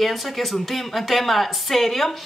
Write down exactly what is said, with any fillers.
Pienso que es un te- tema serio